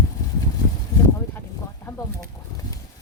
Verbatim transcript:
이제 거의 다 된 것 같아. 한 번 먹고.